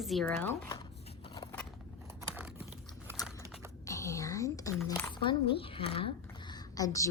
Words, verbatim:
zero. And in this one we have a